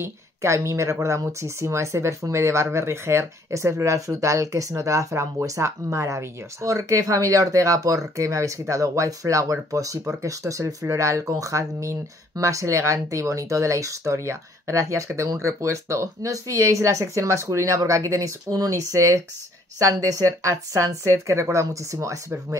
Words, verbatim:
que a mí me recuerda muchísimo a ese perfume de Burberry Her, ese floral frutal que se nota la frambuesa maravillosa. ¿Por qué, familia Ortega? Porque me habéis quitado White Flower Posy, porque esto es el floral con jazmín más elegante y bonito de la historia. Gracias, que tengo un repuesto. No os fiéis de la sección masculina porque aquí tenéis un unisex Sun Desert at Sunset que recuerda muchísimo a ese perfume